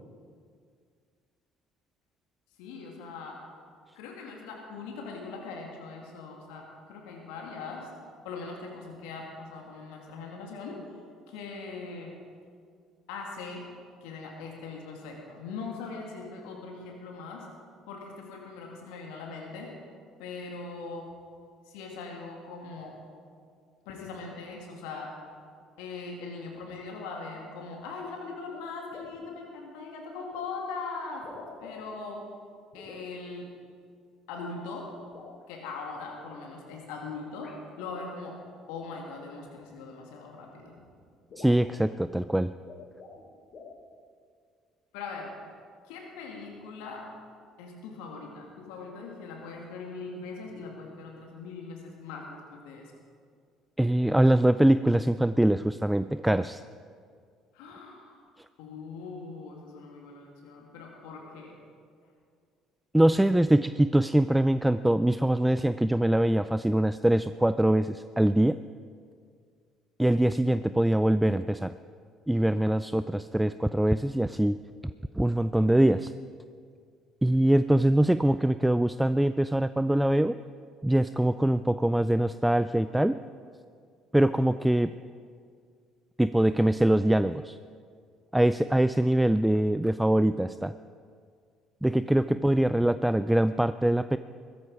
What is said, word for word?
Sí, o sea, creo que no es la única película que ha hecho eso. O sea, creo que hay varias, por lo menos de cosas que han pasado con nuestra generación, que hace que tenga este mismo efecto. No sabría decirte otro ejemplo más, porque este fue el primero que se me vino a la mente, pero sí es algo como precisamente eso. O sea, eh, el niño promedio lo va a ver como, ¡ay, una película más! ¡Qué lindo! ¡Me encanta! ¡Y gato con botas! Pero el adulto, que ahora por lo menos es adulto, lo va a ver como, oh my god, hemos crecido demasiado rápido. Sí, exacto, tal cual. Pero a ver, ¿qué película es tu favorita? Tu favorita es que la puedes ver mil veces y la puedes ver otras mil veces más después de eso. Eh, hablando de películas infantiles, justamente, Cars. Oh, esa es una muy buena elección. Pero ¿por qué? No sé, desde chiquito siempre me encantó. Mis papás me decían que yo me la veía fácil unas tres o cuatro veces al día y el día siguiente podía volver a empezar y verme las otras tres, cuatro veces y así un montón de días. Y entonces no sé, como que me quedó gustando y entonces ahora cuando la veo ya es como con un poco más de nostalgia y tal, pero como que tipo de que me sé los diálogos. A ese, a ese nivel de, de favorita está. De que creo que podría relatar gran parte de la película